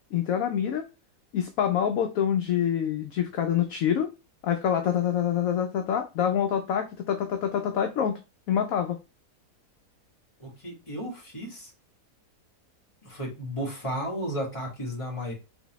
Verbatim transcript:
entrar na mira, spamar o botão de, de ficar dando tiro, aí ficar lá, tá, tá, tá, tá, tá, tá, tá, tá, dava um auto-ataque, tá, tá, tá, tá, tá, tá, tá, e pronto, me matava. O que eu fiz foi buffar os ataques da Mai